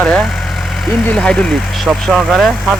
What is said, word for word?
engine hydraulic সব সহকারে